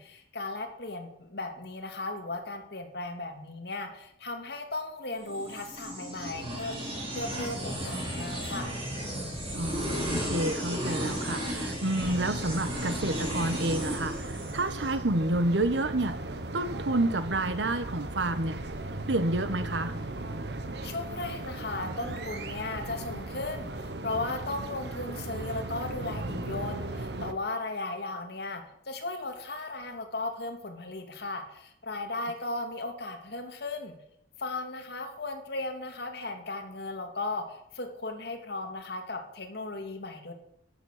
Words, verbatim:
การแลกเปลี่ยนแบบนี้นะคะหรือว่าการเปลี่ยนแปลงแบบนี้เนี่ยทำให้ต้องเรียนรู้ทักษะใหม่ๆเพื่อเพื่อเพิ่มโอกาสงานค่ะโอเคเข้าใจแล้วค่ะอืมแล้วสำหรับเกษตรกรเองอะค่ะถ้าใช้หุ่นยนต์เยอะๆเนี่ยต้นทุนกับรายได้ของฟาร์มเนี่ยเปลี่ยนเยอะไหมคะช่วงแรกนะคะต้นทุนเนี่ยจะสูงขึ้นเพราะว่าต้องลงทุนซื้อแล้วก็ดูแลหุ่นยนต์แต่ว่าระยะยาวเนี่ยจะช่วยลดค่าแรงแล้วก็เพิ่มผลผลิตค่ะรายได้ก็มีโอกาสเพิ่มขึ้นฟาร์มนะคะควรเตรียมนะคะแผนการเงินแล้วก็ฝึกคนให้พร้อมนะคะกับเทคโนโลยีใหม่ด้วย